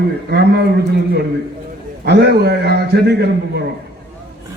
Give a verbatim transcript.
ராமநாதபுரத்துல இருந்து வருது, அதை சென்னைக்கு அனுப்ப போறோம்.